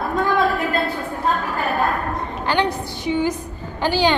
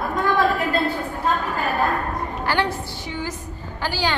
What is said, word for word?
Ang mga magagandang shoes na happy talaga. Anong shoes? Ano yan?